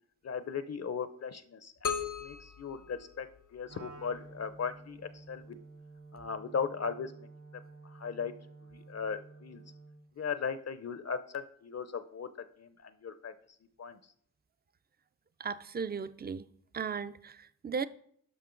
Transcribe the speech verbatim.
reliability over flashiness, and it makes you respect players who qual- uh, quietly excel with uh, without always making them highlight re- uh, reels. They are like the u- unsung heroes of both the game and your fantasy points. Absolutely. And then